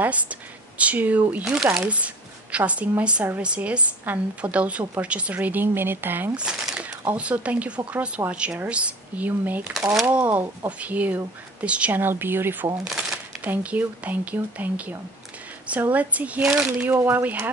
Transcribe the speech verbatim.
best to you guys trusting my services, and for those who purchase a reading, many thanks. Also, thank you for cross watchers. You make all of you this channel beautiful. Thank you, thank you, thank you. So let's see here, Leo, what we have.